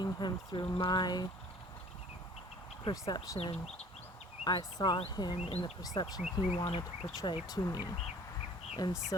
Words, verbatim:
him through my perception. I saw him in the perception he wanted to portray to me. And so